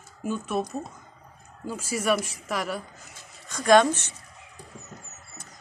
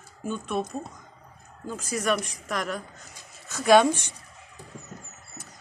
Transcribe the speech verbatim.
no topo, não precisamos estar a... regamos